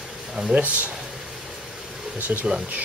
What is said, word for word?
And this, this is lunch.